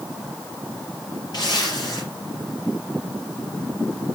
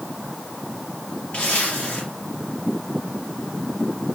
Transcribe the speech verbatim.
(no speech)